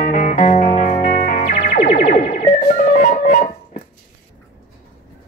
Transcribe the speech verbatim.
(no speech)